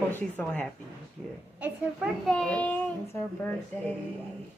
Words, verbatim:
Oh, she's so happy. Yeah. It's her birthday. It's her birthday.